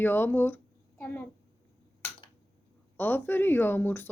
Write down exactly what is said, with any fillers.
Yağmur. Tamam. Aferin Yağmur.